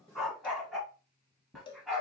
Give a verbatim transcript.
(no speech)